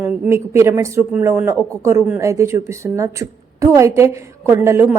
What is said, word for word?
మీకు పిరమిడ్స్ రూపంలో ఉన్న ఒక్కొక్క రూమ్ అయితే చూపిస్తున్నా. చుట్టూ అయితే కొండలు.